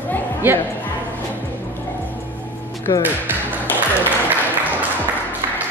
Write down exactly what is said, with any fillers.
Yep. Yeah. Good.